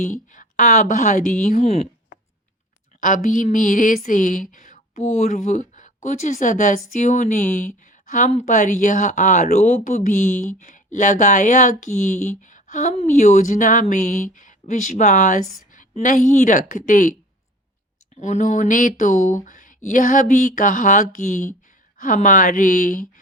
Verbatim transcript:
आभारी हूँ। अभी मेरे से पूर्व कुछ सदस्यों ने हम पर यह आरोप भी लगाया कि हम योजना में विश्वास नहीं रखते। उन्होंने तो यह भी कहा कि हमारे